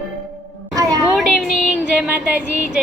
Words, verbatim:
good evening, જય માતાજી, જય